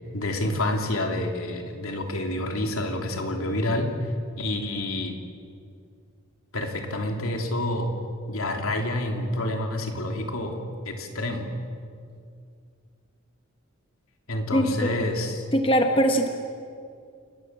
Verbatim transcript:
de esa infancia, de, de lo que dio risa, de lo que se volvió viral, y perfectamente eso ya raya en un problema psicológico extremo. Sí, sí, Entonces, sí, claro, pero sí,